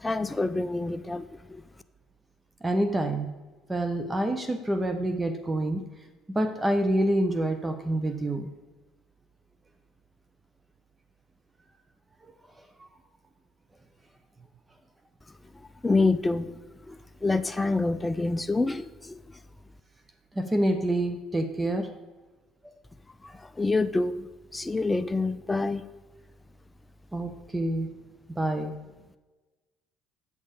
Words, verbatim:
Thanks for bringing it up. Anytime. Well, I should probably get going, but I really enjoy talking with you. Me too. Let's hang out again soon. Definitely take care. You too. See you later. Bye. Okay, bye.